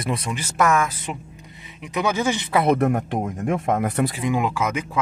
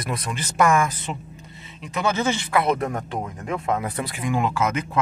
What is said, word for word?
noção de espaço. Então não adianta a gente ficar rodando à toa, entendeu? Nós temos que vir num local adequado.